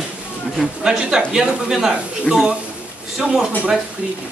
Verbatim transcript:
Значит так, я напоминаю, что все можно брать в кредит.